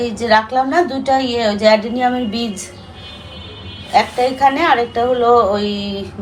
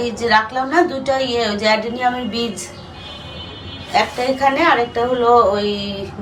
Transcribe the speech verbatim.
এই যে রাখলাম না দুইটা ইয়ে ওই যে অ্যাডেনিয়ামের বীজ, একটা এখানে আরেকটা হলো ওই